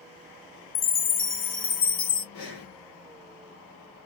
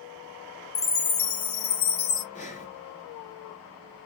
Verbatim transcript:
(no speech)